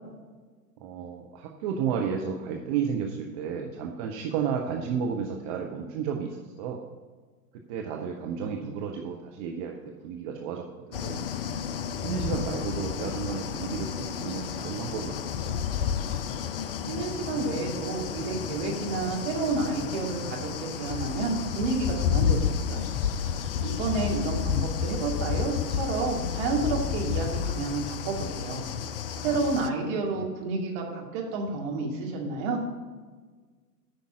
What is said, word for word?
어, 학교 동아리에서 갈등이 생겼을 때 잠깐 쉬거나 간식 먹으면서 대화를 멈춘 적이 있었어. 그때 다들 감정이 누그러지고 다시 얘기할 때 분위기가 좋아졌거든. 쉬는 시간 말고도 대화 중간에 분위기를 풀어주는 좋은 방법이 없을까? 쉬는 시간 외에도 미래 계획이나 새로운 아이디어를 가볍게 제안하면 분위기가 전환될 수 있어요. 이번에 이런 방법도 해볼까요?처럼 자연스럽게 이야기 방향을 바꿔보세요. 새로운 아이디어로 분위기가 바뀌었던 경험이 있으셨나요?